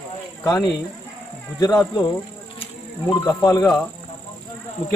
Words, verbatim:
కానీ గుజరాత్లో మూడు దఫాలుగా